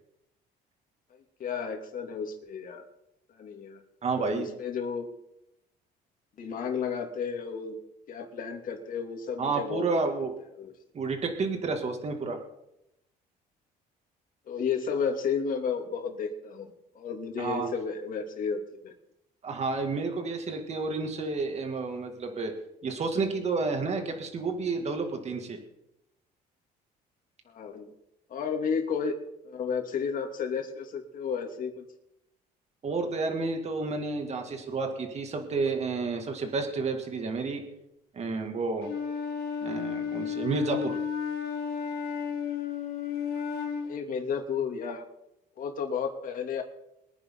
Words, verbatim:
भाई क्या एक्शन है उस पे यार, पता नहीं यार। हाँ भाई। उसमें जो दिमाग लगाते हैं, वो क्या प्लान करते हैं, वो सब हाँ मुझे बहुत पूरा वो पसंद है। वो डिटेक्टिव की तरह सोचते हैं पूरा। तो ये सब वेब सीरीज में मैं बहुत देखता हूँ, और मुझे यही सब हाँ वेब सीरीज अच्छी लगती हाँ मेरे को भी ऐसी लगती है, और इनसे एम, मतलब ये सोचने की तो है ना कैपेसिटी, वो भी डेवलप होती है इनसे। है। हाँ भाई। और भी कोई वेब सीरीज आप सजेस्ट कर सकते हो ऐसे ही कुछ? और तो यार मेरी तो मैंने जहाँ से शुरुआत की थी सबसे अ, सबसे बेस्ट वेब सीरीज है मेरी अ, वो अ, कौन सी, मिर्जापुर। ये मिर्जापुर यार, वो तो बहुत पहले